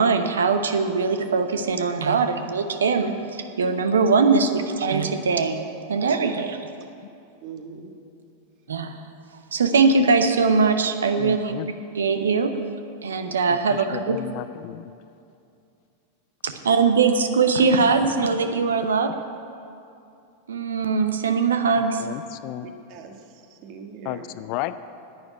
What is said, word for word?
mind how to really focus in on God and make Him your number one this week and today and every day. Mm-hmm. Yeah. So thank you guys so much. I really appreciate you, and uh, have a good one. And big squishy hugs. Know that you are loved. Mm, sending the hugs. Yes, uh, hugs, right?